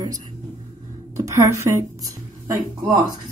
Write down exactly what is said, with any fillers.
The perfect like gloss.